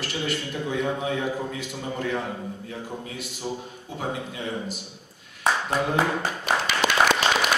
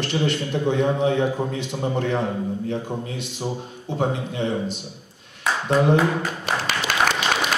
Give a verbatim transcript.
w Kościele Świętego Jana jako miejscu memorialnym, jako miejscu upamiętniającym. Dalej.